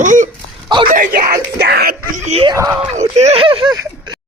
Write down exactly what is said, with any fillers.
Oh, dang it! Oh,